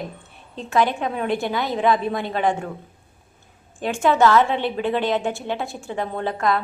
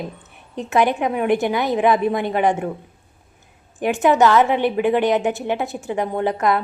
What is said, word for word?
ಈ ಕಾರ್ಯಕ್ರಮ ನೋಡಿ ಜನ ಇವರ ಅಭಿಮಾನಿಗಳಾದರು. ಎರಡು ಸಾವಿರದ ಆರರಲ್ಲಿ ಬಿಡುಗಡೆಯಾದ ಚೆಲ್ಲಟ ಚಿತ್ರದ ಮೂಲಕ